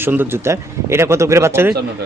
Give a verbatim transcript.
সুন্দর জুতা। এটা কত করে বাচ্চাদের?